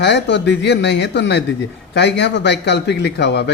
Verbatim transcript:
है तो दीजिए, नहीं है तो नहीं दीजिए। काहे कि यहाँ पे वैकल्पिक लिखा हुआ है।